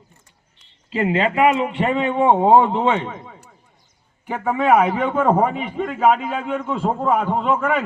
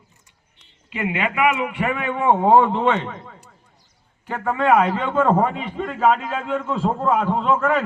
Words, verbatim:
કે નેતા લોકશાહીમાં એવો હોદ હોય કે તમે હાઈવે ઉપર હોની સ્પીડ ગાડી જાજો કોઈ છોકરો હાથ ઊંચો કરે